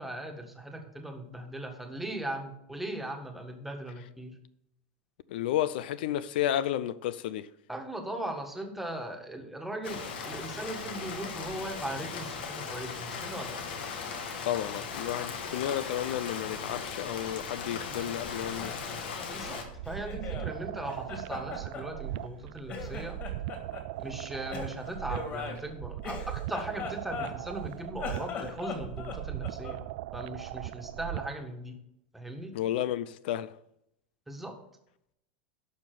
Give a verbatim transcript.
قادر، صحتك هتبقى متبهدلة، فليه يا عم؟ وليه يا عم ابقى متبهدل وانا كبير؟ اللي هو صحتي النفسية اغلى من القصة دي. اغلى طبعا، اصل انت ال- الراجل، الانسان يكون بيموت وهو واقف على رجله وصحته كويسة، مش كده ولا لا؟ طبعا الواحد كلنا نتمنى انه ما نتعبش او حد يخدمنا قبل ما نموت. بالظبط، فهي دي الفكرة، ان انت لو حافظت على نفسك دلوقتي من الضغوطات النفسية مش مش هتتعب لما تكبر. أ- اكتر حاجة بتتعب الانسان وبتجيب له امراض الحزن والضغوطات النفسية، فمش مش مستاهلة حاجة من دي. فاهمني؟ والله ما مستاهلة. بالظبط.